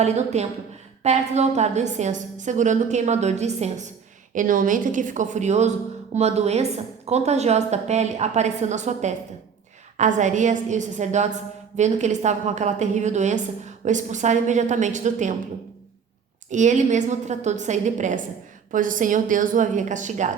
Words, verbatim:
ali no templo, perto do altar do incenso, segurando o queimador de incenso. E no momento em que ficou furioso, uma doença contagiosa da pele apareceu na sua testa. Azarias e os sacerdotes, vendo que ele estava com aquela terrível doença, o expulsaram imediatamente do templo. E ele mesmo tratou de sair depressa, pois o Senhor Deus o havia castigado.